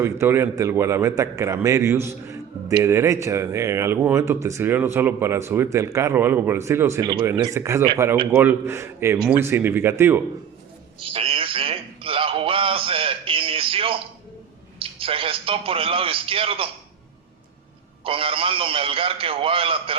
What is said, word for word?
victoria ante el guardameta Kramarius de derecha. En algún momento te sirvió no solo para subirte al carro o algo por el estilo, sino en este caso para un gol eh, muy significativo. Sí, sí, la jugada se inició, se gestó por el lado izquierdo con Armando Melgar, que jugaba de lateral